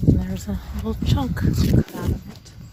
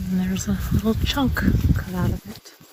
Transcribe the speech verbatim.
And there's a little chunk cut out of it.